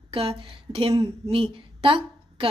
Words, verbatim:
क धिम मी तक